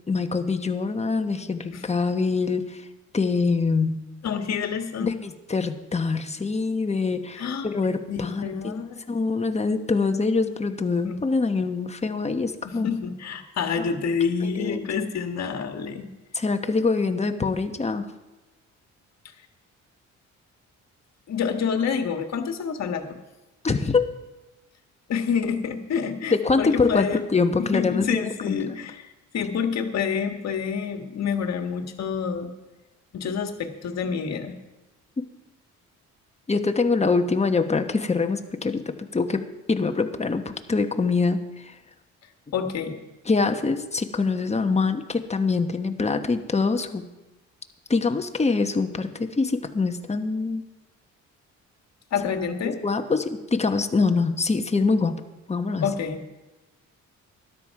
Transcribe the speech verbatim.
Michael B. Jordan, de Henry Cavill, de, Tom de Hiddleston. míster Darcy, de, de ¡Ah! Robert ¿De verdad? Pattinson, o sea, de todos ellos, pero tú me pones ahí un feo ahí, es como, Ah, yo te qué dije, pereza. cuestionable. ¿Será que sigo viviendo de pobre y ya? Yo, yo le digo, ¿de cuánto estamos hablando? ¿De cuánto y Porque por cuánto puede, tiempo? Aclaremos en sí, el sí, contrato. sí, porque puede, puede mejorar mucho, muchos aspectos de mi vida. Yo te tengo la última ya para que cerremos, porque ahorita pues tengo que irme a preparar un poquito de comida. Ok, ¿Qué haces si conoces a un man que también tiene plata y todo su, digamos que su parte física no es tan, sí, atrayente, es guapo, sí, digamos, no, no, sí, sí es muy guapo, pongámoslo así. ok.